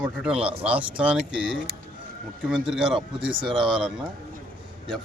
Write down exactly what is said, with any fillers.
రాష్ట్రానికి ముఖ్యమంత్రి గారు అప్పు తీసుకురావాలన్నా